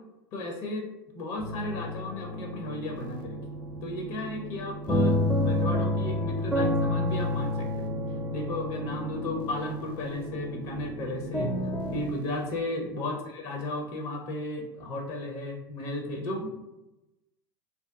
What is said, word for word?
तो ऐसे बहुत सारे राजाओं ने अपनी अपनी हवेलियां बना के रखी। तो ये क्या है कि आप रजवाड़ों की एक मित्रता के समान भी आप मान सकते हो। देखो अगर नाम दो तो पालनपुर पैलेस है, बीकानेर पैलेस है, फिर गुजरात से बहुत सारे राजाओं के वहाँ पे होटल है, महल थे जो